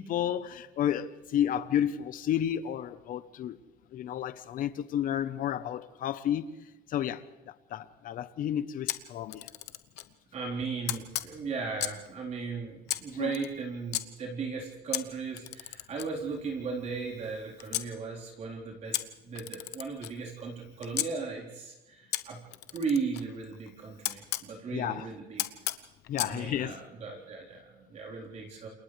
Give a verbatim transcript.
people or see a beautiful city or go to you know like Salento to learn more about coffee. So yeah, that that, that, that you need to visit Colombia. I mean, yeah, I mean, great. And the biggest countries. I was looking one day that Colombia was one of the best, the, the, one of the biggest country. Colombia, it's a really, really big country, but really, Yeah, really big. yeah, it is. Yeah, but yeah, yeah, yeah, really big. So